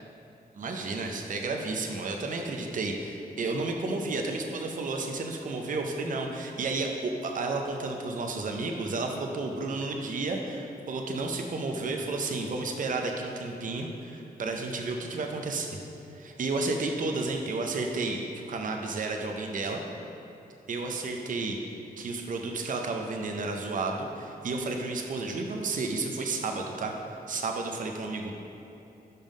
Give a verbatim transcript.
Imagina, isso daí é gravíssimo. Eu também acreditei. Eu não me comovi. Até minha esposa falou assim: você não se comoveu? Eu falei: não. E aí, o- a- ela contando para os nossos amigos, ela falou: pô, o Bruno no dia falou que não se comoveu e falou assim: vamos esperar daqui um tempinho para a gente ver o que que vai acontecer. E eu acertei todas, hein? Eu acertei que o cannabis era de alguém dela. Eu acertei que os produtos que ela estava vendendo era zoado. E eu falei pra minha esposa: juro pra você, isso foi sábado, tá? Sábado eu falei para um amigo: